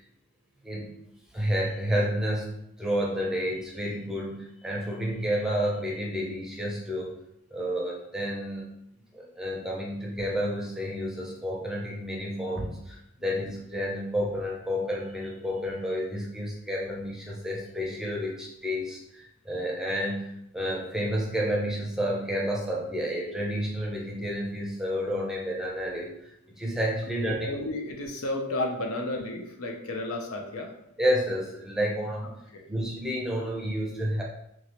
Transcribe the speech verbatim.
in he- healthiness throughout the day. It's very good, and food in Kerala are very delicious too. Uh, then uh, coming to Kerala, we say uses coconut in many forms. That is grated coconut, coconut milk, coconut oil. This gives Kerala dishes a special rich taste. Uh, and uh, famous Kerala dishes are Kerala Sadhya, a traditional vegetarian feast served on a banana leaf, which is actually done in. Only it is served on banana leaf, like Kerala Sadhya. Yes, yes, like Onam. Okay. Usually in Onam, we used to have